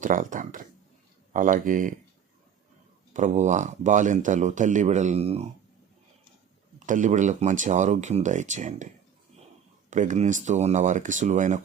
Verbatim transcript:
స్తోత్రాలు తండ్రి. అలాగే ప్రభువా, బాలింతలు తల్లి బిడ్డలను తల్లి బిడ్డలకు మంచి ఆరోగ్యం దయచేయండి. ప్రెగ్నెన్సీతో ఉన్న వారికి సులువైన